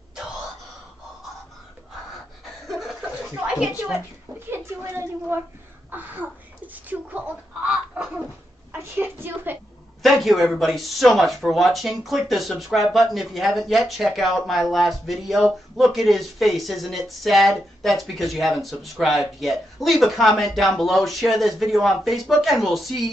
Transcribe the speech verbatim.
No, I can't do it. I can't do it anymore. Oh, it's too cold. Oh, I can't do it. Thank you everybody so much for watching. Click the subscribe button if you haven't yet. Check out my last video. Look at his face. Isn't it sad? That's because you haven't subscribed yet. Leave a comment down below. Share this video on Facebook and we'll see you.